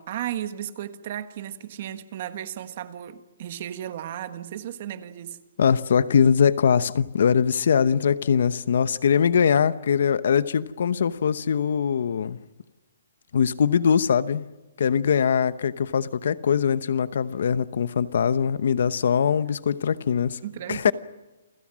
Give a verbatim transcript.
Ai, os biscoitos traquinas que tinha, tipo, na versão sabor recheio gelado. Não sei se você lembra disso. Ah, traquinas é clássico. Eu era viciado em traquinas. Nossa, queria me ganhar. Queria... Era tipo como se eu fosse o, o Scooby-Doo, sabe? Quer me ganhar, quer que eu faça qualquer coisa, eu entre numa caverna com um fantasma, me dá só um biscoito traquinas. Traquinas.